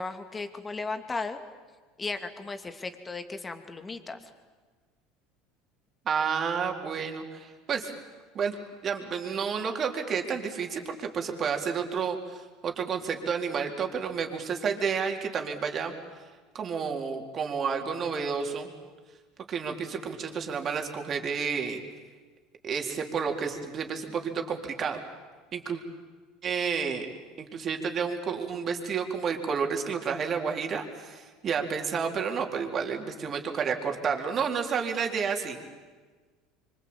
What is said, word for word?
abajo quede como levantado y haga como ese efecto de que sean plumitas. Ah, bueno. Pues, bueno, ya, pues, no, no creo que quede tan difícil porque pues se puede hacer otro, otro concepto de animal y todo, pero me gusta esta idea y que también vaya como, como algo novedoso, porque no pienso que muchas personas van a escoger eh, ese por lo que es- siempre es un poquito complicado. Inclu- eh, inclusive yo tenía un, co- un vestido como de colores que lo traje de La Guajira y ha pensado, pero no, pero igual el vestido me tocaría cortarlo. No, no está bien la idea así.